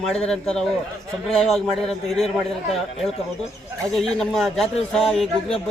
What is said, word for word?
ಮಾಡಿದರೆ ಅಂತ ನಾವು ಸಂಪ್ರದಾಯವಾಗಿ ಮಾಡಿದರೆ ಅಂತ ಹಿರಿಯರು ಮಾಡಿದರೆ ಅಂತ ಹೇಳ್ಕೋಬೋದು. ಹಾಗೆ ಈ ನಮ್ಮ ಜಾತ್ರೆ ಸಹ ಈ ಗುಗ್ರಿ ಹಬ್ಬ